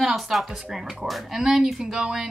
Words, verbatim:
then I'll stop the screen record. And then you can go in